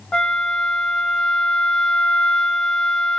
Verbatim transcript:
(no speech)